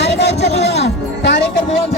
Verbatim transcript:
Tarik ke buah, tarik ke buah.